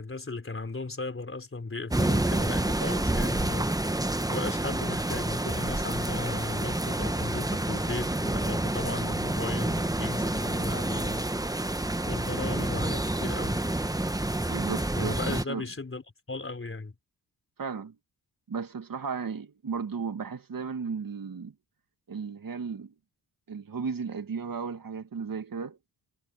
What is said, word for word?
الناس اللي كان عندهم سايبر أصلًا بيقفلوا الإنترنت ما بقاش حد محتاج الناس اللي هم عندهم كمبيوتر في البيت، عندهم طبعًا موبايل أكيد والبرامج وحاجات كتير أوي، ما بقاش ده بس بيشد الأطفال أوي يعني. فعلًا، بس بصراحة يعني برضه باحس دايمًا إن ال اللي هي ال الhobbies القديمة بقى والحاجات اللي زي كده